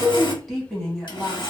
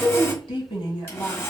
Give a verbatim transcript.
deepening at last.